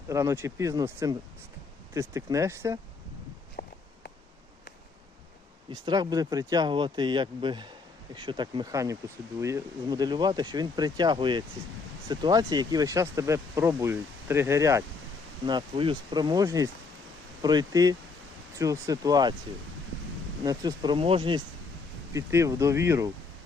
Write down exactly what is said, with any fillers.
рано чи пізно з цим ти стикнешся. І страх буде притягувати, якби, якщо так механіку собі змоделювати, що він притягує ці ситуації, які весь час тебе пробують, тригерять на твою спроможність пройти цю ситуацію, на цю спроможність піти в довіру.